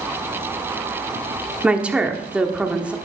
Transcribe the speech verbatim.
My turf, the province